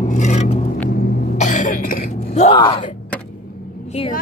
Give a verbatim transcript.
Here.